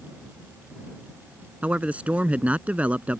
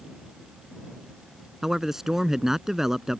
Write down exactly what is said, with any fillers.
However, the storm had not developed up